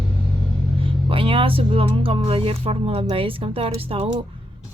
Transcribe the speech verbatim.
Pokoknya sebelum kamu belajar formula bias, kamu tuh harus tahu